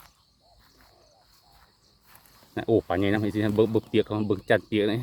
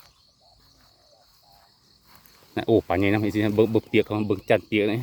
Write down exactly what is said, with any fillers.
โอ้ป่านนี้นะพี่สิเบิ่งเบิ่งเปียกเขาเบิ่งจันเปียกเลย